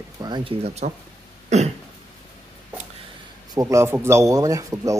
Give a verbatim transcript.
qua hành trình giảm sóc. Phuộc là phuộc dầu các bác nhé, phuộc dầu